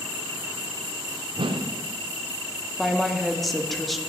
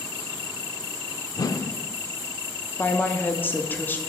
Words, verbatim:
by my head's interest.